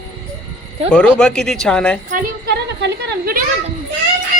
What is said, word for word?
बरोबर किती छान आहे. खाली करा ना, खाली करा व्हिडिओ.